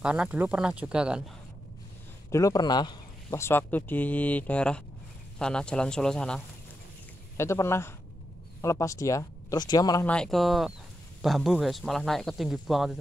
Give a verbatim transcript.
Karena dulu pernah juga kan, dulu pernah pas waktu di daerah sana, Jalan Solo sana, itu pernah ngelepas dia, terus dia malah naik ke bambu guys, malah naik ke tinggi banget itu.